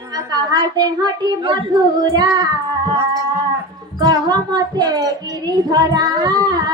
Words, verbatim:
देहटी मथुरा कह मते गिरिधरा।